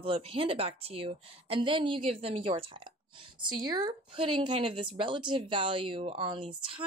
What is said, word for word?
envelope, hand it back to you, and then you give them your tile. So you're putting kind of this relative value on these tiles